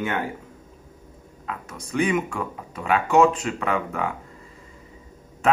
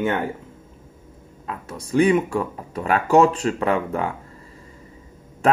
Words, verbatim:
A to Slimko, a to Rakoczy, prawda?